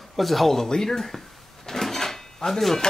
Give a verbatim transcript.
What's it hold, a liter? I've been replacing